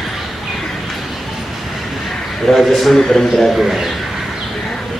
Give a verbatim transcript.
राजस्थानी परंपरा के बारे में